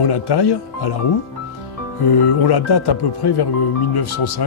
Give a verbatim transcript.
On la taille à la roue, euh, on la date à peu près vers mille neuf cent cinq.